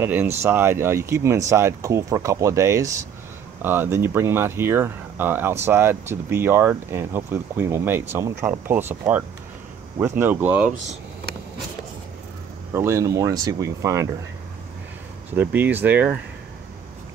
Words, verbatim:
inside. Uh, you keep them inside cool for a couple of days. Uh, then you bring them out here uh, outside to the bee yard, and hopefully the queen will mate. So I'm going to try to pull this apart with no gloves early in the morning and see if we can find her. So there are bees there.